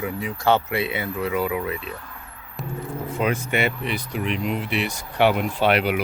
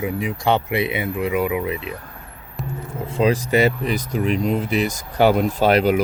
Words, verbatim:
The new CarPlay Android Auto Radio. The first step is to remove this carbon fiber